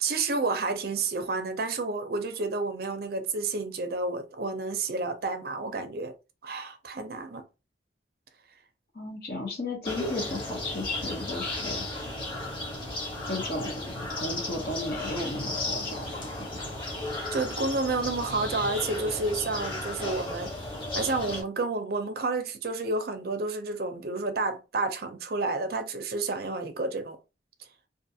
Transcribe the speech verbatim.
其实我还挺喜欢的，但是我我就觉得我没有那个自信，觉得我我能写了代码，我感觉，哎呀，太难了。哦，这样现在经济不好，确实就是这种工作都没有那么好找。就工作没有那么好找，而且就是像就是我们，啊像我们跟我我们 college 就是有很多都是这种，比如说大大厂出来的，他只是想要一个这种